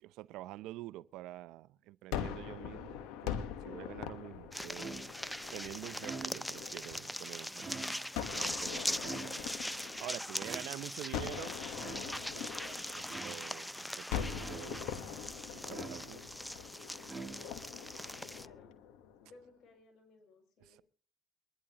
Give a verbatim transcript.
o sea, trabajando duro para emprendiendo yo mismo, si voy a ganar lo mismo, teniendo un jefe que quiero poner. Ahora, si voy a ganar mucho dinero, yo creo que haría lo mismo.